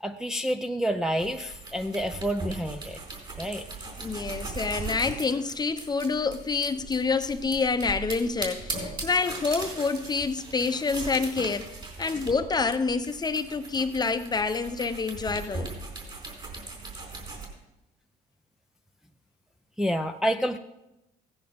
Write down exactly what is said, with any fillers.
appreciating your life and the effort behind it, right? Yes, and I think street food uh, feeds curiosity and adventure, while home food feeds patience and care, and both are necessary to keep life balanced and enjoyable. Yeah, I